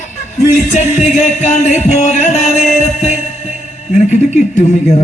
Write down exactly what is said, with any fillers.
വിളിച്ചിട്ട് കേൾക്കാണ്ട് പോകണ നേരത്ത് നിനക്കിട്ട് കിട്ടും മികറ